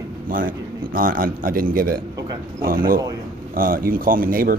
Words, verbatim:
My, I, I didn't give it. Okay. What um, can I we'll, call you? Uh, you can call me neighbor.